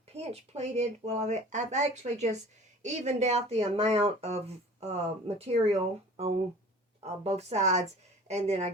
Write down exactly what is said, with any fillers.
pinch pleated. Well, I've, I've actually just evened out the amount of uh, material on uh, both sides, and then I